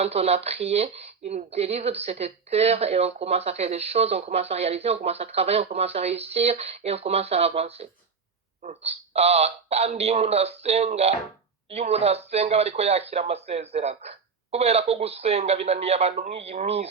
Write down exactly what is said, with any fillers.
Quand on a prié, il nous délivre de cette peur et on commence à faire des choses, on commence à réaliser, on commence à travailler, on commence à réussir et on commence à avancer. Ah, kandi iyo umuntu asenga, iyo umuntu asenga bariko yakira amasezerano. Kubera ko gusenga binaniye abantu mw'iyi minsi.